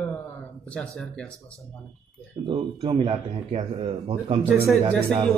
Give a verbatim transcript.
पचास हजार के आसपास अनुमानित। तो क्यों मिलाते हैं, क्या बहुत कम समय में जैसे जैसे ये